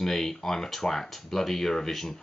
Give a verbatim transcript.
me, I'm a twat, bloody Eurovision.